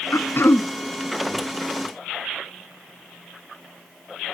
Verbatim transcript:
(no speech)